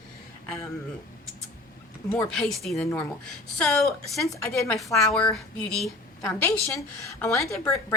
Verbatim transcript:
um, more pasty than normal. So since I did my Flower Beauty foundation, I wanted to break